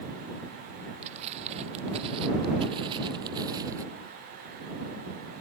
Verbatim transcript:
(no speech)